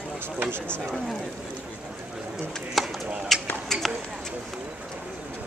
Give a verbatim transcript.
explosion sound.